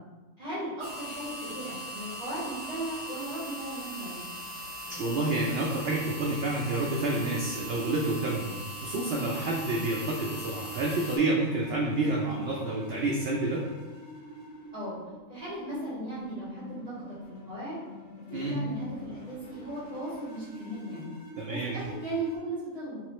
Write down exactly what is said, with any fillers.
هل أكتر حاجة بتقلقك من قواعد المجتمع والّا رد فعل الناس عليها؟ والله يعني أنا أكتر حاجة بتوترني فعلًا هي رد فعل الناس لو غلطت قدامهم، خصوصًا لو حد بينتقد بسرعة، هل في طريقة ممكن أتعامل بيها مع النقد أو التعليق السلبي ده؟ آه، في حالة مثلًا يعني لو حد انتقدك في القواعد، افتكر إمم، بقى إن الهدف الأساسي هو التواصل مش الكلام يعني، وفي تمام، الآخر يعني كل الناس بتغلط.